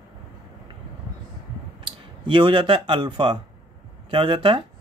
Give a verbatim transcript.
ये हो जाता है अल्फ़ा, क्या हो जाता है